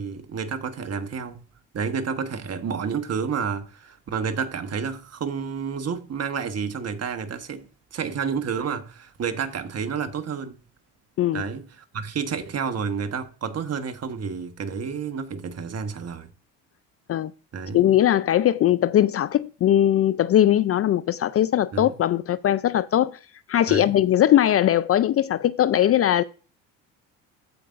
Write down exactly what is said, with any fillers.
người ta có thể làm theo. Đấy, người ta có thể bỏ những thứ mà mà người ta cảm thấy là không giúp mang lại gì cho người ta, người ta sẽ chạy theo những thứ mà người ta cảm thấy nó là tốt hơn. Ừ. Đấy, còn khi chạy theo rồi người ta có tốt hơn hay không thì cái đấy nó phải để thời gian trả lời. Ờ, Đấy. chị nghĩ là cái việc tập gym sở thích, ừm, tập gym ấy nó là một cái sở thích rất là Đấy. tốt và một thói quen rất là tốt. Hai chị Đấy. em mình thì rất may là đều có những cái sở thích tốt đấy, thế là